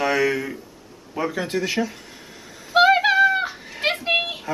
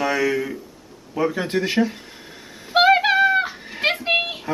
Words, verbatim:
So, where are we going to this year?